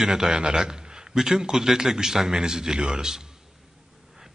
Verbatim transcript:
güne dayanarak bütün kudretle güçlenmenizi diliyoruz.